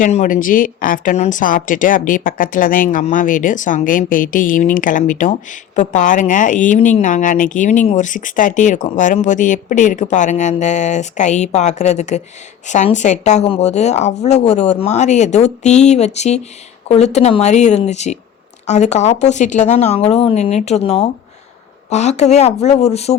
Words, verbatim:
முடிஞ்சு ஆஃப்டர்நூன் சாப்பிட்டுட்டு அப்படியே பக்கத்தில் தான் எங்கள் அம்மா வீடு. ஸோ அங்கேயும் போயிட்டு ஈவினிங் கிளம்பிட்டோம். இப்போ பாருங்கள், ஈவினிங் நாங்கள் அன்றைக்கி ஈவினிங் ஒரு சிக்ஸ் தேர்ட்டி இருக்கும் வரும்போது எப்படி இருக்குது பாருங்கள் அந்த ஸ்கை பார்க்குறதுக்கு. சன் செட் ஆகும்போது அவ்வளோ ஒரு ஒரு மாதிரி ஏதோ தீ வச்சு கொளுத்துன மாதிரி இருந்துச்சு. அதுக்கு ஆப்போசிட்டில் தான் நாங்களும் நின்றுட்டு இருந்தோம். பார்க்கவே அவ்வளோ ஒரு சூப்பர்